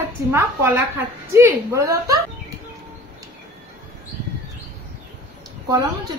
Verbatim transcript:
খাচ্ছি মা, কলা খাচ্ছি, বলে দাও তো। কলা হচ্ছে